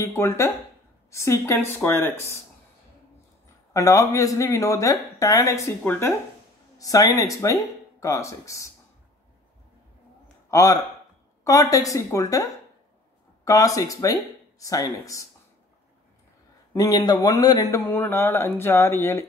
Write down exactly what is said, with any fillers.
equal to secant square x. And obviously we know that tan x equal to sin x by cos x. Or cot x equal to cos x by sin x. நீங்கள் இந்த one, two, three, four, five, six, seven